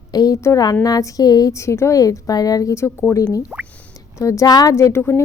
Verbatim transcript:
এই তো রান্না আজকে এই ছিল, এর বাইরে আর কিছু করিনি। তো যা যেটুকুনি